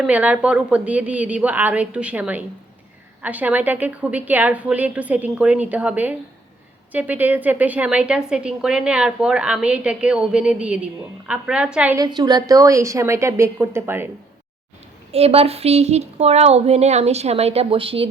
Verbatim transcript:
মেলার পর উপর দিয়ে দিয়ে দিব আরও একটু সেমাই। আর সেমাইটাকে খুবই কেয়ারফুলি একটু সেটিং করে নিতে হবে। চেপে চেপে সেমাইটা সেটিং করে নেওয়ার পর আমি এটাকে ওভেনে দিয়ে দিব। আপনারা চাইলে চুলাতেও এই সেমাইটা বেক করতে পারেন। এবার ফ্রি হিট করা ওভেনে আমি সেমাইটা বসিয়ে